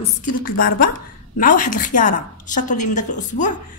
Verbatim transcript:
مسكينه الباربه مع واحد الخياره شاطوا لي من داك الاسبوع